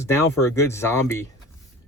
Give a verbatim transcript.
Down for a good zombie.